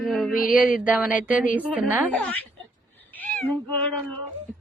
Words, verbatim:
Video తీద్దామని అయితే తీస్తున్నా.